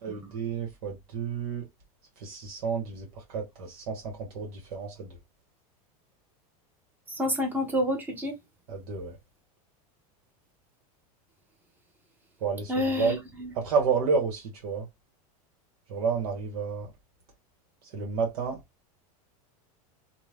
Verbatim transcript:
A E D fois deux, ça fait six cents divisé par quatre, t'as cent cinquante euros de différence à deux. cent cinquante euros, tu dis? À deux, ouais. Pour aller sur le euh... bail. Après avoir l'heure aussi, tu vois. Genre là, on arrive à... C'est le matin.